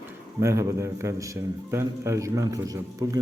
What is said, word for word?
Merhaba değerli kardeşlerim. Ben Ercüment Hoca. Bugün